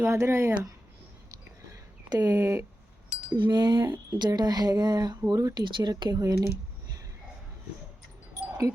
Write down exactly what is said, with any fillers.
ਵਧ ਰਹੇ ਆ ਤੇ ਮੈਂ ਜਿਹੜਾ ਹੈਗਾ ਆ ਹੋਰ ਵੀ ਟੀਚੇ ਰੱਖੇ ਹੋਏ ਨੇ